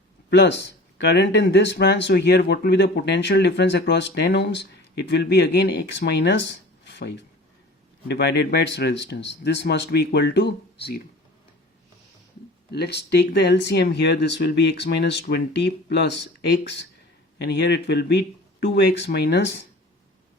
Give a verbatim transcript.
plus current in this branch. So here what will be the potential difference across ten ohms? It will be again x minus five divided by its resistance. This must be equal to zero. Let's take the L C M here. This will be x minus twenty plus x, and here it will be two x minus